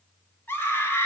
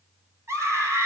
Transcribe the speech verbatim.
(no speech)